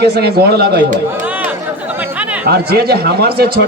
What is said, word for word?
के संगे गोड़ लगाई हो और जे जे हमार से